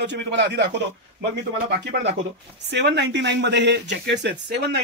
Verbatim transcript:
मी तुम्हाला आधी दाखवतो, मग मी तुम्हाला बाकी पण दाखवतो. सेव्हन नाईन्टी नाईन मध्ये हे जॅकेट्स आहेत. सेव्हन